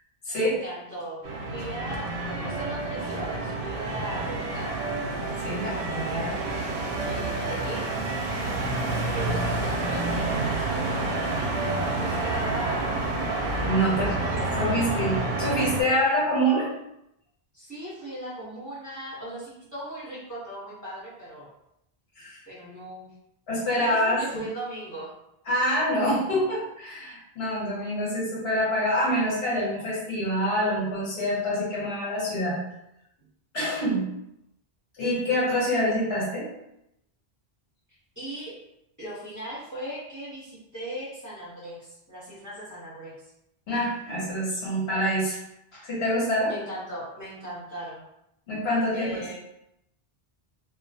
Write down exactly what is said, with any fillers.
Me Sì, encantó. Fui a, fuimos solo a tres ciudades. Fui a Bogotá, sí, me contaron. eh, Medellín y luego a Bucaramanga. No te fuiste, ¿subiste a la comuna? Sí, fui a la comuna, o sea, sí, todo muy rico, todo muy padre, pero, pero no, ¿O no hice esperabas? porque fui el domingo. Ah, no. No, un domingo sí es súper apagado, a menos que haya algún festival o un concierto, así que mueva la ciudad. ¿Y qué otra ciudad visitaste? Y lo final fue que visité San Andrés, las islas de San Andrés. No, eso es un paraíso. ¿Sí te Me gustaron? encantó, me encantaron. ¿Y cuánto tiempo? Eh,